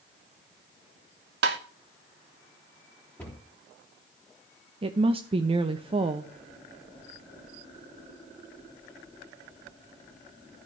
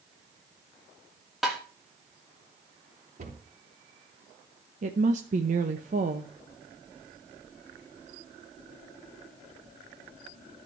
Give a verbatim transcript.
It must be nearly full.